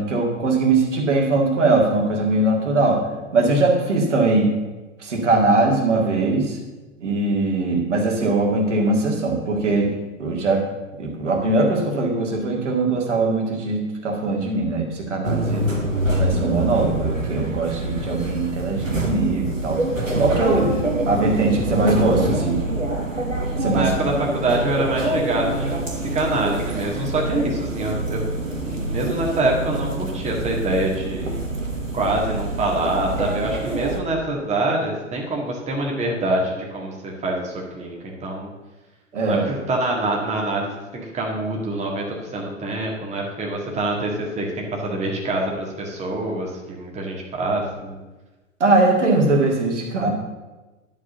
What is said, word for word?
que eu consegui me sentir bem falando com ela, foi uma coisa meio natural. Mas eu já fiz também psicanálise uma vez, e... mas assim, eu aguentei uma sessão, porque eu já... a primeira coisa que eu falei com você foi que eu não gostava muito de ficar falando de mim, né? Psicanálise vai ser um monólogo, porque eu gosto de alguém interagindo comigo e tal. Qual que é a vertente que você mais gosta, assim? Você Na mais... época da faculdade eu era mais chegado em psicanálise mesmo, só que é isso, assim, eu, eu, mesmo nessa época eu não curtia essa ideia de quase não falar, sabe? Eu acho que mesmo nessas áreas tem como você ter uma liberdade de como você faz a sua clínica, então é. Não é porque você está na, na, na análise que você tem que ficar mudo noventa por cento do tempo, não é porque você está na T C C que você tem que passar dever de casa para as pessoas, que muita gente passa. Ah, eu tenho os deveres de casa.